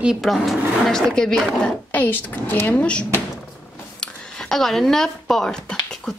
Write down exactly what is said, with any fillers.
E pronto, nesta gaveta é isto que temos. Agora, na porta, o que é que eu